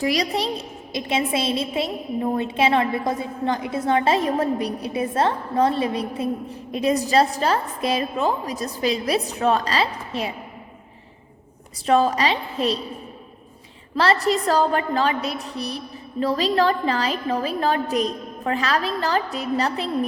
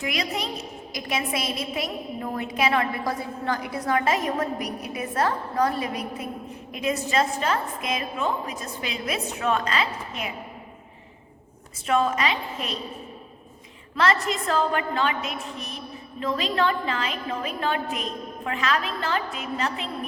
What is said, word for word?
Do you think it can say anything? No, it cannot, because it, not, it is not a human being. It is a non-living thing. It is just a scarecrow which is filled with straw and hair. Straw and hay. Much he saw, but not did heed, knowing not night, knowing not day, for having not did nothing need.